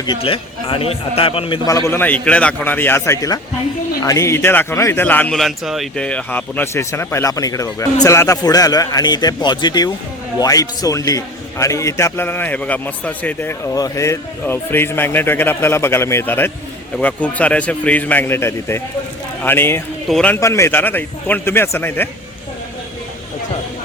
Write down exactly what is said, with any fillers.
बघितले आणि आता आपण मी तुम्हाला बोललो ना इकडे दाखवणार या साईडला आणि इथे दाखवणार इथे लहान मुलांचं इथे हा पूर्ण सेशन आहे. पहिला आपण इकडे बघूया. चला आता पुढे आलोय आणि इथे पॉझिटिव्ह वाईब्स ओनली आणि इथे आपल्याला ना हे बघा मस्त असे इथे हे फ्रीज मॅग्नेट वगैरे आपल्याला बघायला मिळतात आहेत. हे बघा खूप सारे असे फ्रीज मॅग्नेट आहेत इथे आणि तोरण पण मिळतात ना. कोण तुम्ही असं ना इथे? अच्छा